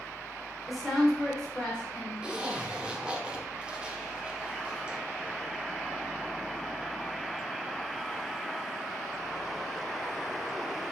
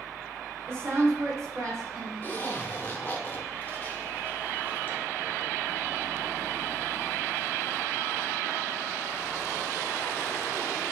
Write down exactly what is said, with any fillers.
The sounds were expressed in